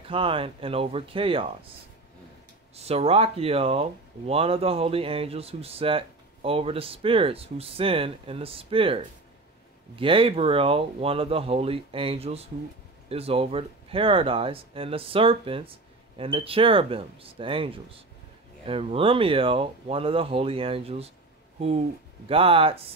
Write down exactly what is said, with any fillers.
mankind and over chaos. Serachiel, one of the holy angels who sat over the spirits who sin in the spirit. Gabriel, one of the holy angels who is over paradise and the serpents and the cherubims, the angels. And Rumiel, one of the holy angels who God